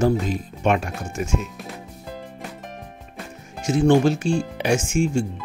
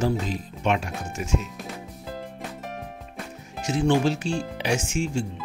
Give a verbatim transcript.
दम भी बांटा करते थे। श्री नोबेल की ऐसी